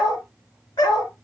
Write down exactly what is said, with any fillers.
(no speech)